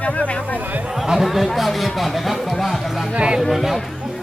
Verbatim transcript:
เอาคุณโยมก้าวเองก่อนนะครับเพราะว่ากำลังต่อมาแล้ว